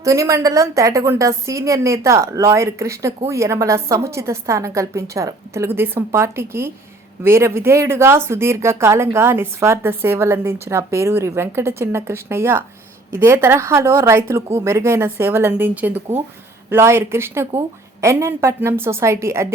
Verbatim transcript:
తుని మండలం తేటగుంట సీనియర్ నేత లాయర్ కృష్ణకు యనమల సముచిత స్థానం కల్పించారు. తెలుగుదేశం పార్టీకి వీర విధేయుడిగా సుదీర్ఘ కాలంగా నిస్వార్థ సేవలందించిన పేరూరి వెంకట చిన్న కృష్ణయ్య ఇదే తరహాలో రైతులకు మెరుగైన సేవలందించేందుకు లాయర్ కృష్ణకు ఎన్ఎన్ పట్నం సొసైటీ